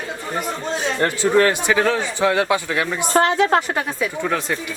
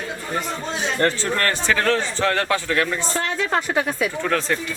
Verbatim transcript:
এর ছোট সেট হলো ছয় হাজার পাঁচশো টাকা। আমরা ছয় হাজার পাঁচশো টাকা সেট টোটাল সেট।